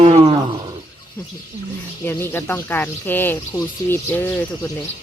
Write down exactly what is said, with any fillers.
เดี๋ยวนี้ก็ต้องการแค่คู่ชีวิตเด้อทุกคนเลย